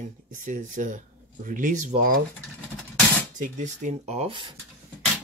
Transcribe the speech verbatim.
And this is a release valve. Take this thing off